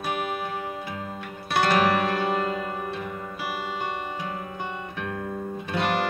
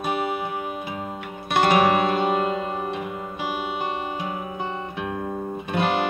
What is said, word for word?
(no speech)